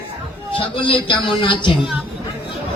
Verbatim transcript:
সকলে কেমন আছেন?